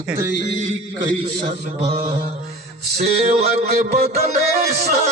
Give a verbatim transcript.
कैसन बा सेवा के बदले